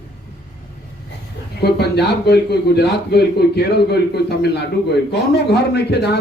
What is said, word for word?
कोई पंजाब गइल, कोई गुजरात गइल, कोई केरल गइल, कोई तमिलनाडु गइल, कौनो घर नहीं के जहाँ